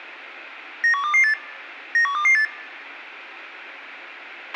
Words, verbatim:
(no speech)